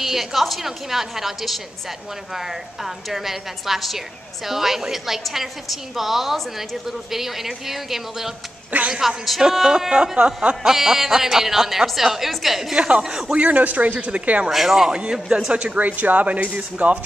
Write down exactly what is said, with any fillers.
The golf channel came out and had auditions at one of our um, Durham Ed events last year. So really? I hit like ten or fifteen balls, and then I did a little video interview, gave them a little Kylie Coffin charm, and then I made it on there. So it was good. Yeah. Well, you're no stranger to the camera at all. You've done such a great job. I know you do some golf